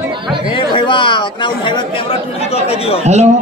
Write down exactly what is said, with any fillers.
ए भाईवा अपना उठाइबा कैमरा टूट तो कर दियो हेलो